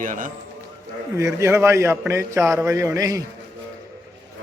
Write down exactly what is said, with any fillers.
ਵੀਰ ਜੀ ਹਲਵਾਈ ਆਪਣੇ ਚਾਰ ਵਜੇ ਆਉਣੇ ਸੀ